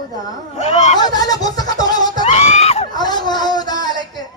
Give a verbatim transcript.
ಹೌದಾ? ಹೌದಾ? ಬೊಕ್ಕ ತಗೊಳ ಹೋಗ್ತದೆ ಅವಾಗ ಹೌದಾ ಲೈಕ್